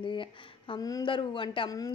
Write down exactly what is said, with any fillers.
అందరూ అంటే